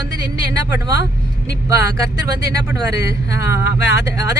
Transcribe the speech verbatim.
வந்து நின்று என்ன பண்ணுவான், நீ கர்த்தர் வந்து என்ன பண்ணுவாரு, அதை